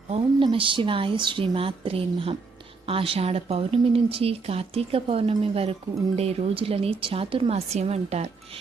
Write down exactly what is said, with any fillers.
ఓం నమ శివాయ. శ్రీమాత్రే నమః. ఆషాఢ పౌర్ణమి నుంచి కార్తీక పౌర్ణమి వరకు ఉండే రోజులని చాతుర్మాస్యం అంటారు.